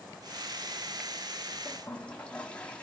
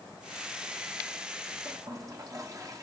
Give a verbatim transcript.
(no speech)